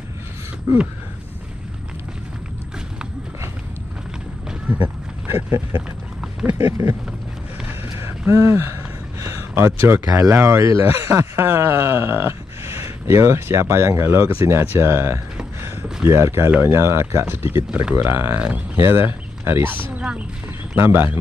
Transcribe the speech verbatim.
Ojo galau ya. Ayo, siapa yang galau kesini aja, biar galaunya agak sedikit berkurang ya, Aris. Nambah.